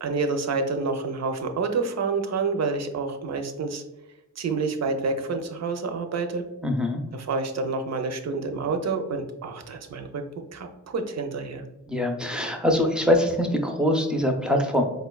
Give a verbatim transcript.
an jeder Seite noch 'n Haufen Autofahren dran, weil ich auch meistens ziemlich weit weg von zu Hause arbeite. Da Mhm. fahre ich dann noch mal 'ne Stunde im Auto und, ach, da ist mein Rücken kaputt hinterher. Ja, also, ich weiß jetzt nicht, wie groß dieser Plattform